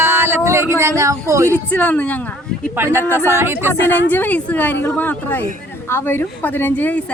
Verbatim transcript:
കാലത്തിലേക്ക് ഞങ്ങൾ തിരിച്ചു വന്നു. ഞങ്ങൾ പതിനഞ്ച് വയസ്സുകാരികൾ മാത്രമായി, അവരും പതിനഞ്ച് വയസ്സ്